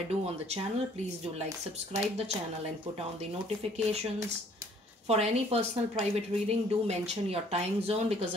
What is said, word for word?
I do on the channel. Please do like, subscribe the channel and put on the notifications. For any personal private reading, do mention your time zone because